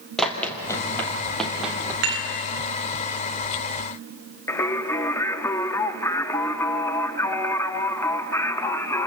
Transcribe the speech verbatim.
(no speech)